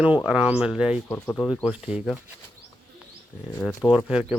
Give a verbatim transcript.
ਨੂੰ ਆਰਾਮ ਮਿਲ ਰਿਹਾ ਜੀ, ਖੁਰਕ ਤੋਂ ਵੀ ਕੁਛ ਠੀਕ ਆ। ਤੇ ਤੁਰ ਫਿਰ ਕੇ